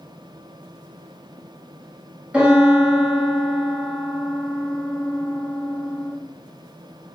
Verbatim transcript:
(no speech)